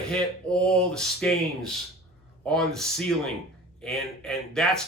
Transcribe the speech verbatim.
hit all the stains on the ceiling, and and that's